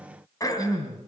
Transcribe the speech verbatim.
(no speech)